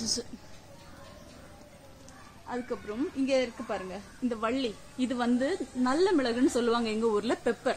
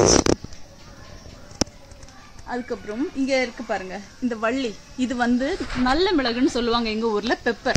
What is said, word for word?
அதுக்கப்புறம் இங்கே இருக்கு பாருங்க இந்த வள்ளி, இது வந்து நல்ல மிளகுன்னு சொல்லுவாங்க எங்கள் ஊரில், பெப்பர்.